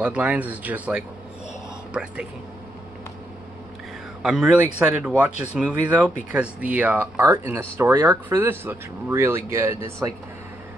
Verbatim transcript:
Bloodlines is just like whoa, breathtaking. I'm really excited to watch this movie though, because the uh, art and the story arc for this looks really good. It's like